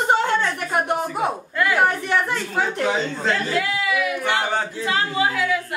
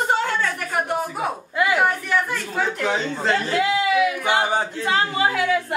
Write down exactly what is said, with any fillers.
uzohereze kadogo kazi yaza ifate zabagiye